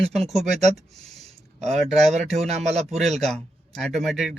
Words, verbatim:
पण खूप येतात. ड्रायव्हर ठेवून आम्हाला पुरेल का? ऑटोमॅटिक